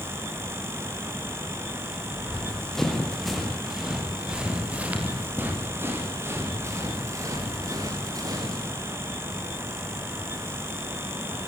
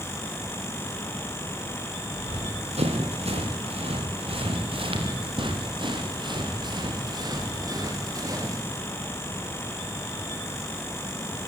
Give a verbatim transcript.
(no speech)